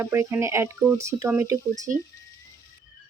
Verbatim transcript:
তারপর এখানে অ্যাড করছি টমেটো কুচি,